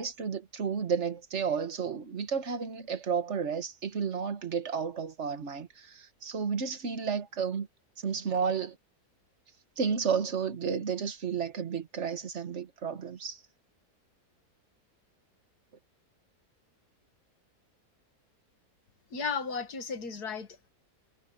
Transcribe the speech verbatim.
to the through the next day also without having a proper rest. It will not get out of our mind. So we just feel like um, some small things also they, they just feel like a big crisis and big problems. Yeah, what you said is right.